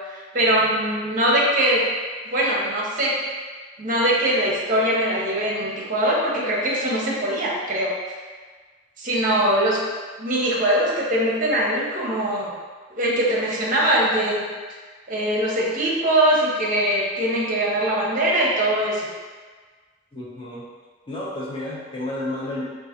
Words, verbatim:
pero no de que, bueno, no sé, no de que la historia me la lleve en multijugador, porque creo que eso no se podía, creo. Sino los minijuegos que te meten ahí, como el que te mencionaba, el de eh, los equipos y que tienen que ganar la bandera y todo eso. Ujú. No, pues mira, qué mal, malo